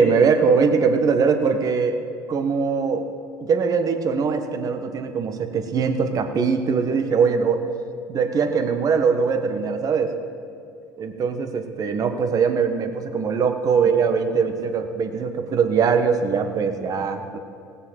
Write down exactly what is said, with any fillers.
Me veía como veinte capítulos diarios porque como ya me habían dicho, no, es que Naruto tiene como setecientos capítulos. Yo dije, oye, no, de aquí a que me muera lo, lo voy a terminar, ¿sabes? Entonces, este, no, pues allá me, me puse como loco, veía veinte, veinticinco, veinticinco capítulos diarios y ya pues ya